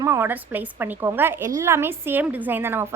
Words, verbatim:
Orders place பண்ணிக்கோங்க. எல்லாமே same design தான். நம்ம